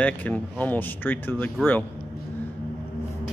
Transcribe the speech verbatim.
Deck and almost straight to the grill.